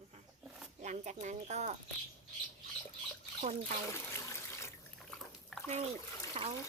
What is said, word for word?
หลังจากนั้นก็คนไปให้เขา